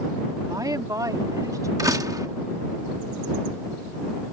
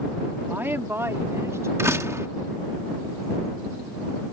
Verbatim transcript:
By and by he managed to